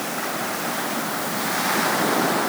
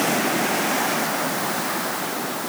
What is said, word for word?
(no speech)